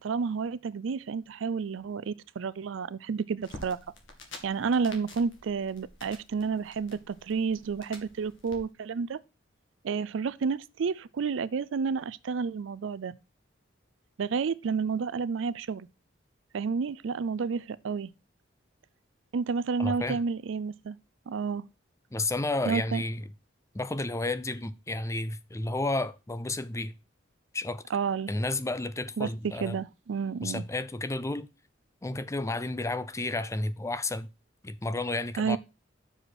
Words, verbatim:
طالما هوايتك دي فانت حاول اللي هو ايه تتفرغ لها. انا بحب كده بصراحة. يعني انا لما كنت ب- عرفت ان انا بحب التطريز وبحب التريكو والكلام ده، آه، فرغت نفسي في كل الاجازة ان انا اشتغل الموضوع ده لغاية لما الموضوع قلب معايا بشغل. فاهمني؟ لا الموضوع بيفرق قوي. انت مثلا انا ناوي فاهم. تعمل ايه مثلا؟ اه. بس انا ناوي تعمل. يعني باخد الهوايات دي ب- يعني اللي هو بنبسط بيها، مش اكتر. اه. الناس بقى اللي بس بتدخل آه، كده. امم. مسابقات وكده دول ممكن تلاقيهم قاعدين بيلعبوا كتير عشان يبقوا احسن، يتمرنوا يعني اي. كمان.